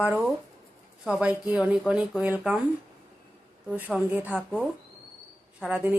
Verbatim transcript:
আরও সবাইকে অনেক অনেক ওয়েলকাম। তো সঙ্গে থাকো সারাদিন।